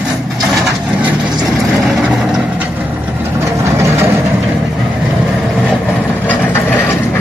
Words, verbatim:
(no speech)